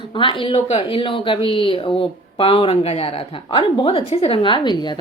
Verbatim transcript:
हाँ इन लोग का इन लोगों का भी वो पाँव रंगा जा रहा था और बहुत अच्छे से रंगा भी लिया था।